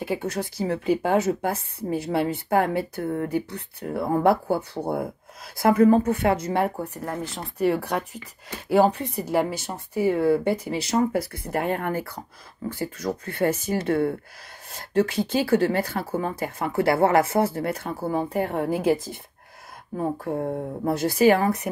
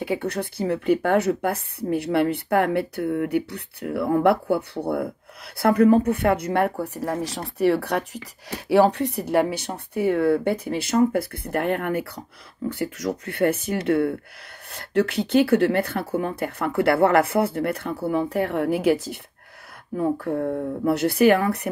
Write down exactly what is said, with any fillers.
y a quelque chose qui me plaît pas, je passe, mais je m'amuse pas à mettre euh, des pouces en bas, quoi, pour euh, simplement pour faire du mal, quoi. C'est de la méchanceté euh, gratuite. Et en plus, c'est de la méchanceté euh, bête et méchante parce que c'est derrière un écran. Donc, c'est toujours plus facile de, de cliquer que de mettre un commentaire. Enfin, que d'avoir la force de mettre un commentaire euh, négatif. Donc, euh, moi, je sais hein, que c'est